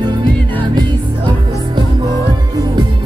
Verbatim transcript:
ilumina mis ojos como tú.